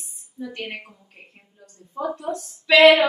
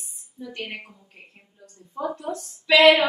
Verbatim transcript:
no tiene como que ejemplos de fotos, pero